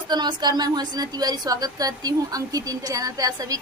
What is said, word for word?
तो नमस्कार, मैं हूं अर्चना तिवारी। स्वागत करती हूं अंकित इन चैनल पे। आप सभी